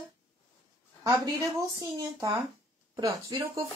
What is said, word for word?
abrir a bolsinha, tá? Pronto, viram que eu